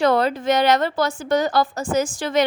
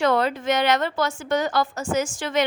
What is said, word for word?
assured wherever possible of access to